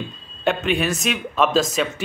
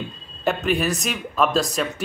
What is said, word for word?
apprehensive of the safety